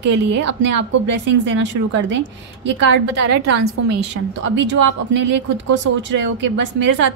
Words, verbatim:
के लिए अपने आप को ब्लेसिंग्स देना शुरू कर दें। ये कार्ड बता रहा है ट्रांसफॉर्मेशन। तो अभी जो आप अपने लिए खुद को सोच रहे हो कि बस मेरे साथ